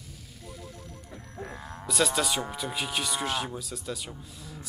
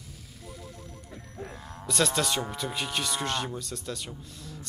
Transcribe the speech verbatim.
Sa station, putain, qu'est-ce que je dis moi, sa station.